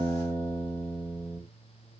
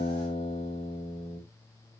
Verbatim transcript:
(no speech)